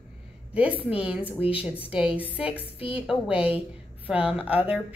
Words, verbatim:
This means we should stay six feet away from other